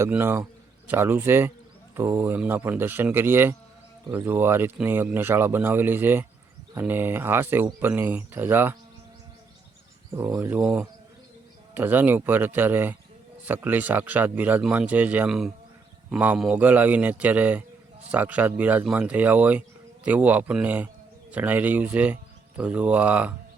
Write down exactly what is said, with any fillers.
યજ્ઞ ચાલુ છે તો એમના પણ દર્શન કરીએ। તો જો આ રીતની યજ્ઞશાળા બનાવેલી છે અને આ છે ઉપરની ધજા। તો જો ધજાની ઉપર અત્યારે સકલી સાક્ષાત બિરાજમાન છે, જેમ માં મોગલ આવીને અત્યારે સાક્ષાત બિરાજમાન થયા હોય તેવું આપણને જણાઈ રહ્યું છે। તો જો આ